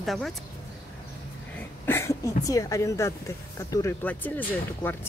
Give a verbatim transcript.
давать. И те аренданты, которые платили за эту квартиру,